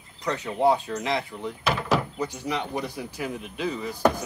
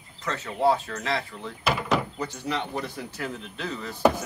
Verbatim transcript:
pressure washer naturally, which is not what it's intended to do. It's, it's